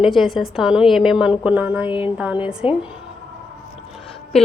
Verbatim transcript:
అన్నీ చేసేస్తాను ఏమేమి అనుకున్నానా ఏంటా అనేసి